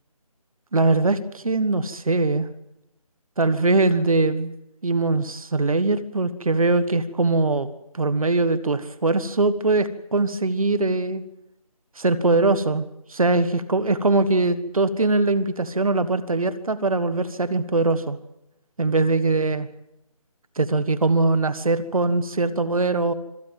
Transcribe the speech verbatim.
La verdad es que no sé. Tal vez el de Demon Slayer, porque veo que es como por medio de tu esfuerzo puedes conseguir eh, ser poderoso. O sea, es, es co- es como que todos tienen la invitación o la puerta abierta para volverse alguien poderoso, en vez de que te toque como nacer con cierto poder o